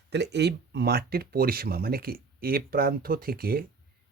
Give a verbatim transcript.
তাহলে এই মাঠটির পরিসীমা মানে কি এ প্রান্ত থেকে